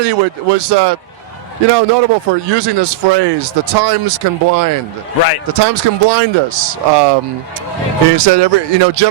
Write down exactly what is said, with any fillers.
He would, was, uh, you know, notable for using this phrase, the times can blind. Right. The times can blind us. Um, he said, every, you know, Jeff